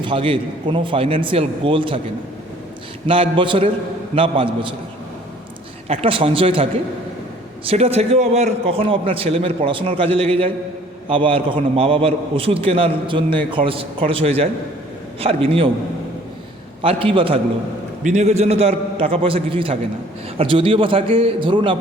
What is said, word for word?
ভাগের কোনো ফাইন্যান্সিয়াল গোল থাকে না, না এক বছরের না পাঁচ বছরের। একটা সঞ্চয় থাকে, সেটা থেকেও আবার কখনো আপনার ছেলেমেয়ের পড়াশোনার কাজে লেগে যায়, আবার কখনো মা বাবার ওষুধ কেনার জন্যে খরচ খরচ হয়ে যায়। আর বিনিয়োগ, আর কী বা থাকলো? বিনিয়োগের জন্য তো আর টাকা পয়সা কিছুই থাকে না। আর যদিও বা থাকে, ধরুন